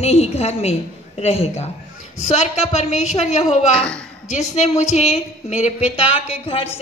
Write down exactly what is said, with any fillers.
अपने ही घर में रहेगा। स्वर्ग का परमेश्वर यहोवा जिसने मुझे मेरे पिता के घर से